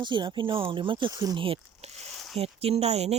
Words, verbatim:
สินะพี่น้องเดี๋ยวมันก็ขึ้นเห็ดเห็ดกินได้ใน